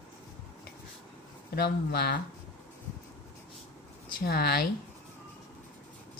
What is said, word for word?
રમવા જાય